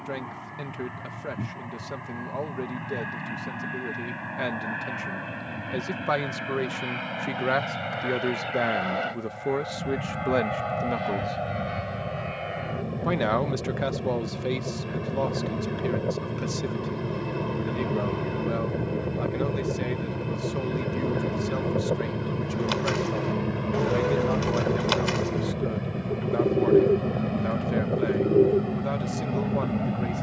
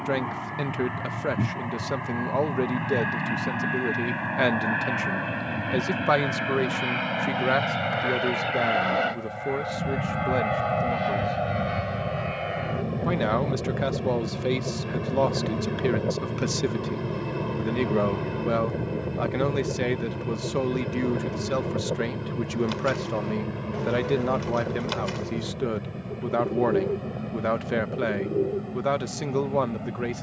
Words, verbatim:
strength entered afresh into something already dead to sensibility and intention. As if by inspiration, she grasped the other's band with a force which blenched the knuckles. By now, Mister Caswall's face had lost its appearance of passivity. The Negro, well, I can only say that it was solely due to the self-restraint which you impressed on me that I did not wipe him out as he stood, without warning, without fair play, without a single one of the graces